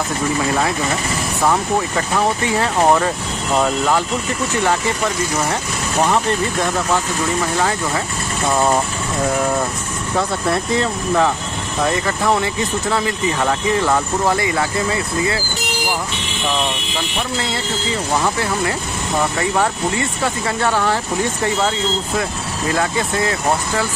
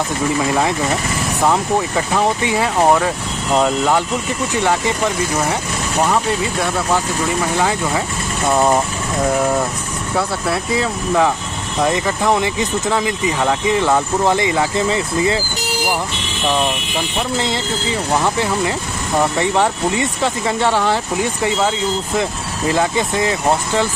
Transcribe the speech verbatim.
से जुड़ी महिलाएं जो है शाम को इकट्ठा होती हैं और लालपुर के कुछ इलाके पर भी जो है वहाँ पे भी देह व्यापार से जुड़ी महिलाएं जो है कह सकते हैं कि इकट्ठा होने की सूचना मिलती है। हालांकि लालपुर वाले इलाके में इसलिए वह कंफर्म नहीं है क्योंकि वहाँ पे हमने कई बार पुलिस का शिकंजा रहा है। पुलिस कई बार उस इलाके से हॉस्टल